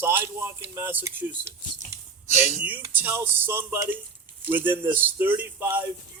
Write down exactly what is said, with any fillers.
sidewalk in Massachusetts, and you tell somebody within this thirty-five